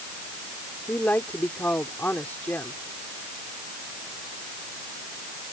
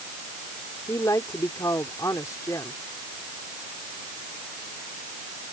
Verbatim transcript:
He liked to be called Honest Jim.